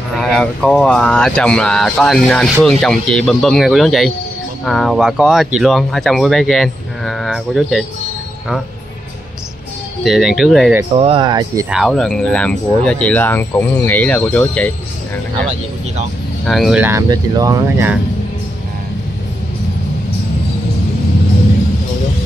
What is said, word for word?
À, có à, chồng là có anh anh Phương chồng chị Bùm Bùm nghe cô chú anh chị, à, và có chị Loan ở trong với bé Gen, à, cô chú chị. Đó. Thì đằng trước đây là có chị Thảo là người làm của cho chị Loan, cũng nghĩ là cô chú chị. À, Thảo là gì của chị Loan? À, người làm cho chị Loan ở nhà.